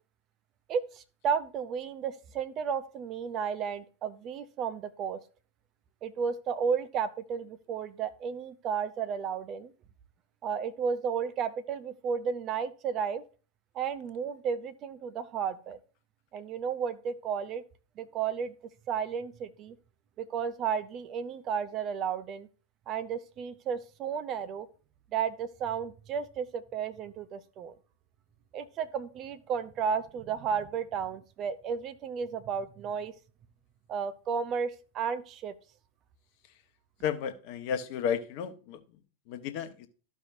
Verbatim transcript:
It's tucked away in the center of the main island, away from the coast. It was the old capital before the any cars are allowed in. Uh, it was the old capital before the knights arrived and moved everything to the harbor. And you know what they call it? They call it the silent city because hardly any cars are allowed in, and the streets are so narrow that the sound just disappears into the stone. It's a complete contrast to the harbor towns where everything is about noise, uh, commerce, and ships. Correct, uh, yes, you're right. You know, M- Medina is